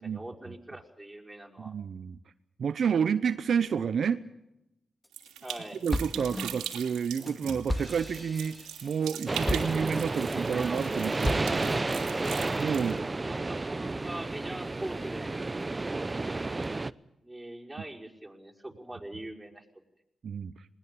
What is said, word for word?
かに大谷クラスで有名なのは。うん、もちろんオリンピック選手とかね、はい、取ったとかっていうこともやっぱ世界的にもう一時的に有名になってる存在があると思うんですけど、もうメジャースポーツで、ね、いないですよね、そこまで有名な人って。うん